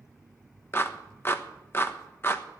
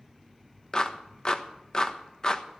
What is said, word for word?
(no speech)